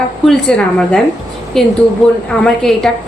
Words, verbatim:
খুলছে না আমার গায়ে, কিন্তু বোন আমাকে এটা